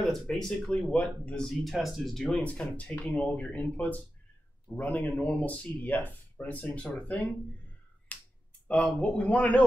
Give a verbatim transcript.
That's basically what the Z-test is doing. It's kind of taking all of your inputs, running a normal C D F, right? Same sort of thing. Uh, what we want to know